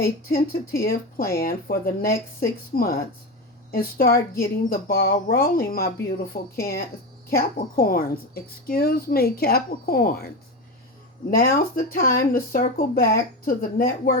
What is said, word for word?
a tentative plan for the next six months and start getting the ball rolling, my beautiful can Capricorns. Excuse me, Capricorns. Now's the time to circle back to the network